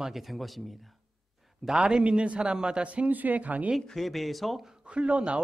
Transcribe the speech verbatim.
하게 된 것입니다. 나를 믿는 사람마다 생수의 강이 그의 배에서 흘러나올